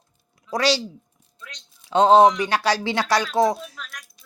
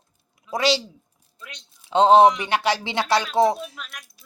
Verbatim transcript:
Urig. Oo, binakal, binakal ko.